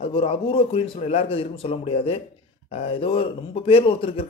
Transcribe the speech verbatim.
அது ஒரு அபூர்வ குறின்னு சொல்ல எல்லாருக்கும் அது இருக்குன்னு சொல்ல முடியாது. ஏதோ ரொம்ப பேரில் ஒருத்தருக்கு